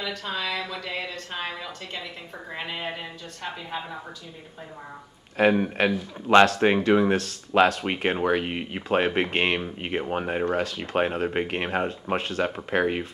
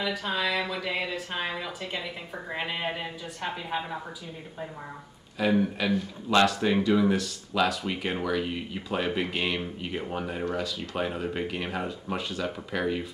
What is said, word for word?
At a time, one day at a time. We don't take anything for granted, and just happy to have an opportunity to play tomorrow. And and last thing, doing this last weekend where you, you play a big game, you get one night of rest, and you play another big game, how much does that prepare you